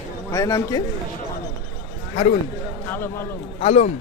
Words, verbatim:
ভাইয়ের নাম কি? হারুন আলম। আলম